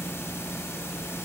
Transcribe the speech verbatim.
(no speech)